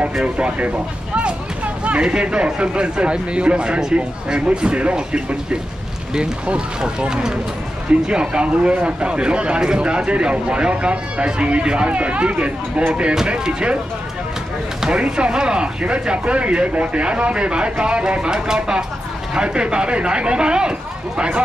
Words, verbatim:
没有大黑嘛，每一天都有身份证，不用担心，哎，每一个拢有身份证，连口口都没有。真正有功夫的，大家拢家己咁知影这条换了工，但是为着安全起见，五地免一千。互你爽好嘛，想要食鲑鱼的五地安怎卖？买九五，买九百，还八百买来五百二，五百块。